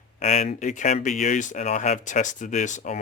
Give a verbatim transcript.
and it can be used, and I have tested this on